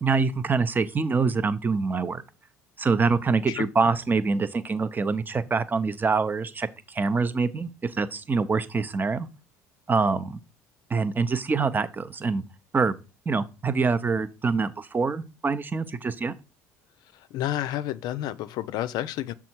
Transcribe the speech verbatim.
Now you can kinda say, "He knows that I'm doing my work." So that'll kinda get your Sure. boss maybe into thinking, "Okay, let me check back on these hours, check the cameras maybe," if that's, you know, worst case scenario, um, and and just see how that goes, and or, you know, have you ever done that before by any chance or just yet? No, I haven't done that before, but I was actually gon